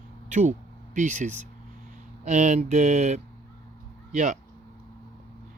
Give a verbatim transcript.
two pieces. And uh, yeah,